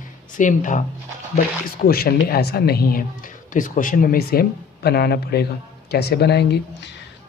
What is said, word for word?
Same था, but इस question में ऐसा नहीं है। तो इस क्वेश्चन में हमें सेम बनाना पड़ेगा। कैसे बनाएंगे?